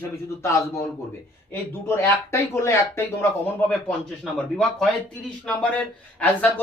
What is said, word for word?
হিসাবে শুধু তাজমহল করবে। এই দুটোর একটাই করলে একটাই তোমরা কমন পাবে পঞ্চাশ নাম্বার। বিভাগ ক্ষয়ের তিরিশ নাম্বারের অ্যান্সার